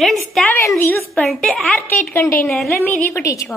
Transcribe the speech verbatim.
ரெண்டு ஸ்டாவ் யூஸ் பண்ணிட்டு air tight கண்டெய்னர்ல மீதியை கொட்டி வச்சுக்கோங்க.